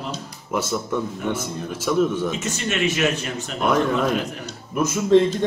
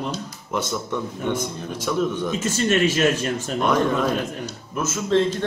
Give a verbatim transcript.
Tamam. WhatsApp'tan dinlersin yani. Çalıyordu zaten. İkisini de rica edeceğim sana. Aynen aynen. Evet. Dursun Bey iki de